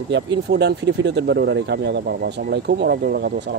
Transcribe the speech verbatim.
Setiap info dan video-video terbaru dari kami. Assalamualaikum warahmatullahi wabarakatuh.